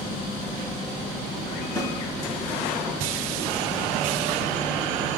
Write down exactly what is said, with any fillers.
(no speech)